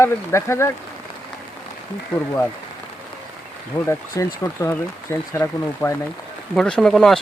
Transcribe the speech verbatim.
আর দেখা যাক কী করবো, আর ভোট চেঞ্জ করতে হবে, চেঞ্জ ছাড়া কোনো উপায় নাই। ভোটের সময় কোনো